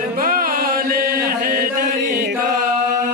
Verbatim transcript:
कुर्बान हैदरी का